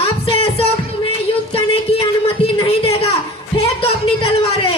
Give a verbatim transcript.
आपसे अशोक में युद्ध करने की अनुमति नहीं देगा। फेंक दो अपनी तलवारें।